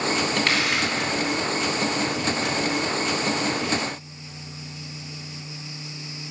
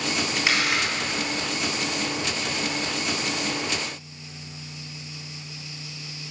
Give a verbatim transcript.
(no speech)